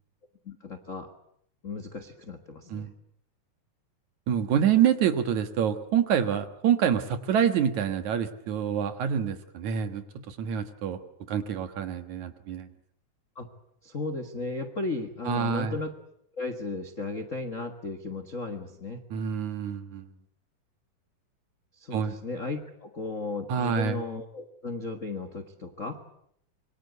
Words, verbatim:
なかなか難しくなってますね。うん。でもごねんめということですと、今回は今回もサプライズみたいなのである必要はあるんですかね？ちょっとその辺はちょっとご関係がわからないので、なんとも言えないんです。あ、そうですね。やっぱり、あの、なんはい。となくサプライズしてあげたいなっていう気持ちはありますね。うーん。そうですね。相手もこう、自分はい。の誕生日の時とか